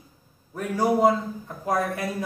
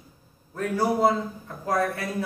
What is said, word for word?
where no one acquire any